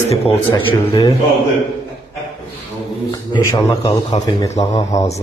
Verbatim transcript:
Stipol çəkildi. İnşallah qalıb konfirmatlağa hazır.